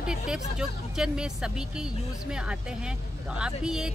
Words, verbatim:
tips जो kitchen में सभी की यूज़ में आते हैं, तो आप भी ये